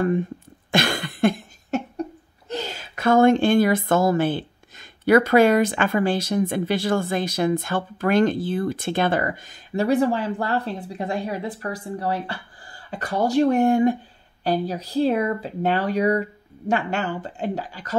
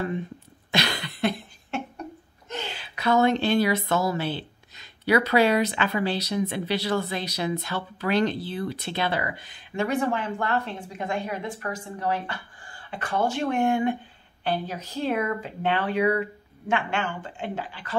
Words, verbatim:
Um, calling in your soulmate. Your prayers, affirmations, and visualizations help bring you together. And the reason why I'm laughing is because I hear this person going, oh, I called you in and you're here, but now you're, not now, but I called